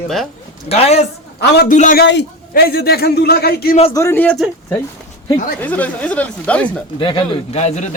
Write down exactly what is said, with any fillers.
guys আমার দুলাগাই এই যে দেখেন দুলাগাই কি মাছ ধরে নিয়েছে তাই এই যে এই যে দাঁড়িস না দেখেন গায়েস